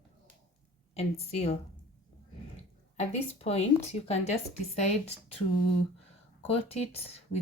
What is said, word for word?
and seal. At this point, you can just decide to coat it with